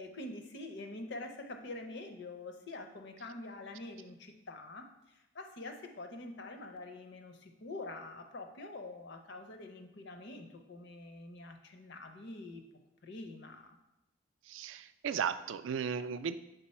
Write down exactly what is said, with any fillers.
E quindi sì, mi interessa capire meglio sia come cambia la neve in città, ma sia se può diventare magari meno sicura proprio a causa dell'inquinamento, come mi accennavi poco prima. Esatto, mhmm, ve